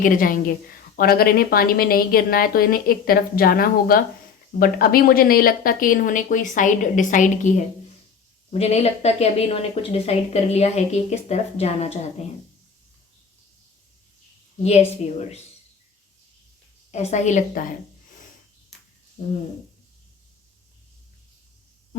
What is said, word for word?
गिर जाएंगे। और अगर इन्हें पानी में नहीं गिरना है तो इन्हें एक तरफ जाना होगा, बट अभी मुझे नहीं लगता कि इन्होंने कोई साइड डिसाइड की है। मुझे नहीं लगता कि अभी इन्होंने कुछ डिसाइड कर लिया है कि किस तरफ जाना चाहते हैं। यस व्यूअर्स, ऐसा ही लगता है।